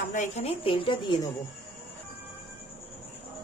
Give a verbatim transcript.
আমরা এখানে তেলটা দিয়ে নেব।